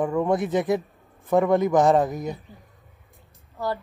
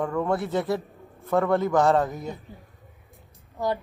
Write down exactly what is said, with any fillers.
और रोमा की जैकेट फर वाली बाहर आ गई है। और